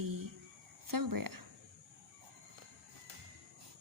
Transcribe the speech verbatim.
Fimbria.